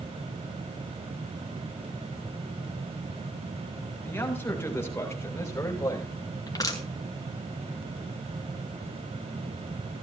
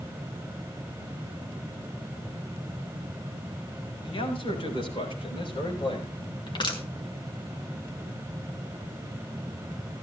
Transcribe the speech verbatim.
The answer to this question is very plain.